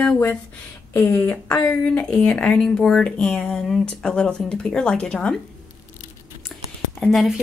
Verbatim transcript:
with a iron, an ironing board, and a little thing to put your luggage on. And then if you